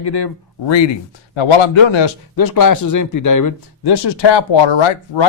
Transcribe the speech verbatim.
negative reading. Now while I'm doing this, this glass is empty, David. This is tap water right right